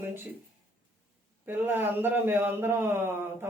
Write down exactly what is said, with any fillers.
నుంచి పిల్ల అందరం మేమందరం